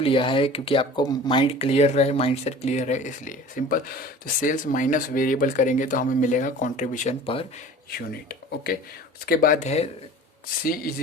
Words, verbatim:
लिया है क्योंकि आपको माइंड क्लियर रहे, माइंड सेट क्लियर रहे, इसलिए सिंपल। तो सेल्स माइनस वेरिएबल करेंगे तो हमें मिलेगा कंट्रीब्यूशन पर यूनिट। ओके, उसके बाद है सी इज